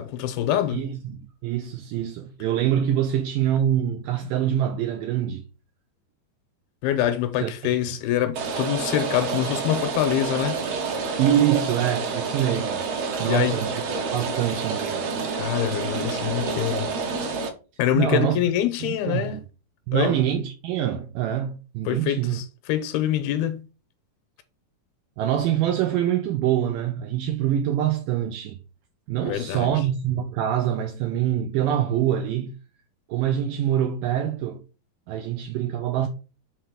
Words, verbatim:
contra soldado? Isso, isso, isso. Eu lembro que você tinha um castelo de madeira grande. Verdade, meu pai que Você- fez. Ele era todo cercado, como se fosse uma fortaleza, né? Isso, é, isso mesmo. E aí, Nossa, eu gostava bastante, né? cara, é verdade, esse brinquedo. Era um Não, a brinquedo que nossa. ninguém tinha, né? Não, Oi? ninguém tinha. É, Foi ninguém feito, tinha. feito sob medida. A nossa infância foi muito boa, né? A gente aproveitou bastante. Não só Verdade. na casa, mas também pela rua ali. Como a gente morou perto, a gente brincava bastante.